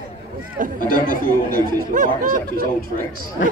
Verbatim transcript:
I don't know if you all noticed, but Mark has up to his old tricks.